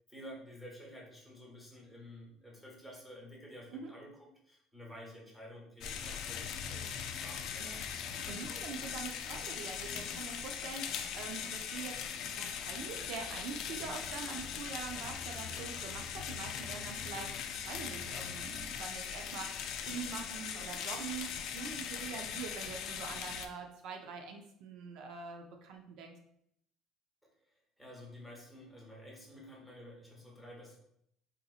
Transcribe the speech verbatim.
Wie gesagt, die Selbstständigkeit ist schon so 'n bisschen im in der zwölften Klasse entwickelt, die habe ich mir Mhm. angeguckt und dann war eigentlich die Entscheidung, okay, Ja, wie hast du denn so deine Freunde reagiert? Ich kann mir vorstellen, ähm, dass die jetzt wahrscheinlich der Einzige aus deinen Schuljahren warst, der das so gemacht hat. Die meisten werden dann vielleicht, weiß ich nicht, ähm, dann jetzt erst mal Uni machen oder jobben. Wie haben die so reagiert, wenn du jetzt so an deine zwei, drei engsten, äh, Bekannten denkst? Ja, also die meisten also meine engsten Bekannten, meine ich habe so drei beste